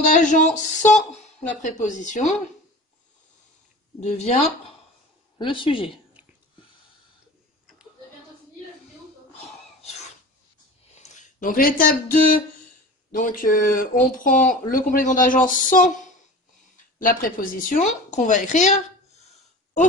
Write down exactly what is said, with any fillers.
d'agent sans la préposition devient le sujet. Vous avez bientôt fini la vidéo ou pas? Donc l'étape deux, donc euh, on prend le complément d'agent sans la préposition qu'on va écrire